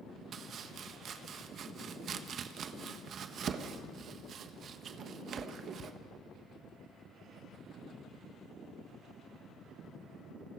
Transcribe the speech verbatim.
(no speech)